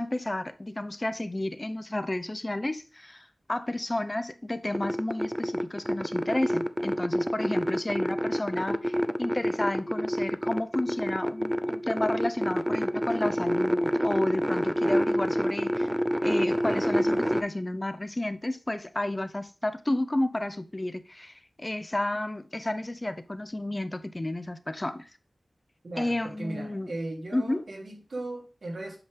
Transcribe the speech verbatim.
empezar, digamos que a seguir en nuestras redes sociales a personas de temas muy específicos que nos interesen. Entonces, por ejemplo, si hay una persona interesada en conocer cómo funciona un, un tema relacionado, por ejemplo, con la salud, o de pronto quiere averiguar sobre eh, cuáles son las investigaciones más recientes, pues ahí vas a estar tú como para suplir esa, esa necesidad de conocimiento que tienen esas personas. Claro, eh, porque mira, eh, yo uh-huh. he visto en redes